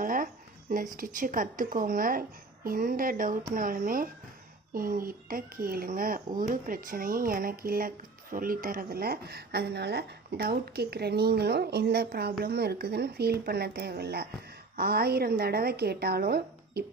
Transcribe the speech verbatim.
இந்த ஸ்டிச்சு கற்றுக்கோங்க. எந்த டவுட்னாலுமே என்கிட்ட கேளுங்க. ஒரு பிரச்சனையும் எனக்கு இல்லை சொல்லித்தரதில்ல. அதனால் டவுட் கேட்குற நீங்களும் எந்த ப்ராப்ளமும் இருக்குதுன்னு ஃபீல் பண்ண தேவையில்லை. ஆயிரம் தடவை கேட்டாலும்